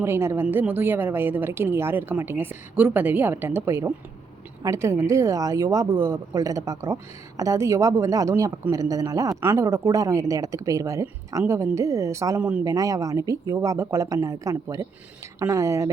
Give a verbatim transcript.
முறையினர் வந்து முதியவர் வயது வரைக்கும் நீங்கள் யாரும் இருக்க மாட்டீங்க, குரு பதவி அவர்கிட்ட இருந்து போயிடும். அடுத்தது வந்து யோவாபு கொள்றதை பார்க்குறோம். அதாவது யோவாபு வந்து அதோனியா பக்கம் இருந்ததுனால ஆண்டவரோட கூடாரம் இருந்த இடத்துக்கு போயிடுவார். அங்கே வந்து சாலமோன் பெனாயாவை அனுப்பி யோவாபை கொலை பண்ணதுக்கு அனுப்புவார். ஆனால்